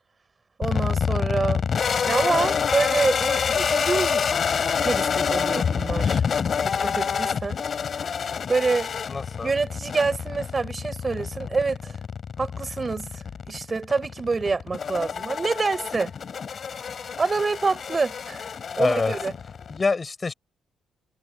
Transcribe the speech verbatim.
Ondan sonra ya ama böyle uzun peristlik oluyor bunlar. Dikkat ettiysen. Böyle Nasıl? Yönetici gelsin mesela bir şey söylesin. Evet haklısınız. İşte tabii ki böyle yapmak lazım. Ne derse. Adam hep haklı. Ona Evet. göre. Ya işte